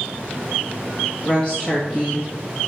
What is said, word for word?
roast turkey,